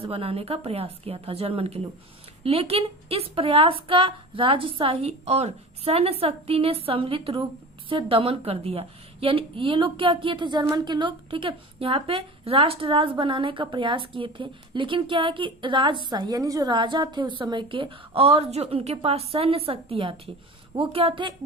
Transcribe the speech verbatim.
बनाने का प्रयास किया था जर्मन के लोग। लेकिन इस प्रयास का राजशाही और सैन्य शक्ति ने सम्मिलित रूप से दमन कर दिया। यानी ये लोग क्या किए थे जर्मन के लोग, ठीक है, यहाँ पे राष्ट्र राज बनाने का प्रयास किए थे, लेकिन क्या है कि राजशाही यानी जो राजा थे उस समय के और जो उनके पास सैन्य शक्तियां थी वो क्या थे,